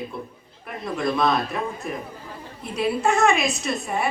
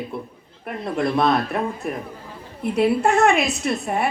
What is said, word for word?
ಕಣ್ಣುಗಳು ಮಾತ್ರ ಮುಚ್ಚಿರಬೇಕು. ಇದೆಂತಹ rest sir?